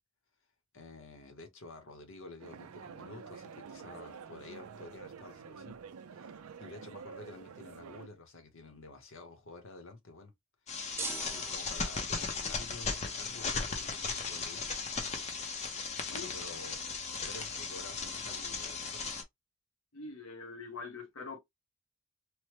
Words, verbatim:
Eh, de hecho, a Rodrigo le dio muy pocos minutos, así que quizás por ahí podría haber estado la solución. Y de hecho me acordé que también tienen a Müller, o sea que tienen demasiados jugadores adelante, bueno, eh, como para tener un cambio, ese cambio que se puede ir. Pero veremos si logra comenzar el nivel mejor. Y eh, igual yo espero